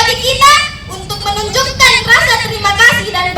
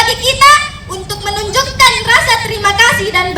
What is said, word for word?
bagi kita untuk menunjukkan rasa terima kasih dan